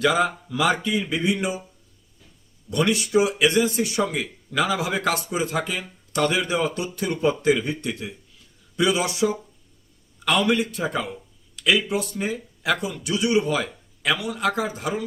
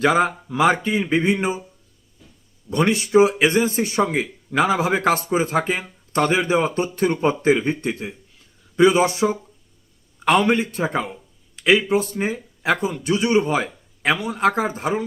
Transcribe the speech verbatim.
যারা মার্কিন বিভিন্ন ঘনিষ্ঠ এজেন্সির সঙ্গে নানাভাবে কাজ করে থাকেন তাদের দেওয়া তথ্যের উপত্যের ভিত্তিতে। প্রিয় দর্শক, আওয়ামী লীগ ঠেকাও এই প্রশ্নে এখন জুজুর ভয় এমন আকার ধারণ